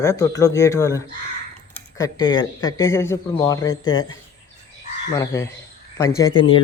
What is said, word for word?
తొట్టులో gate వాళ్ళు కట్టేయాలి. కట్టేసేసి ఇప్పుడు motor అయితే మనకి పంచాయతీ నీళ్ళు